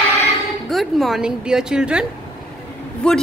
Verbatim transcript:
Good morning, dear children. Would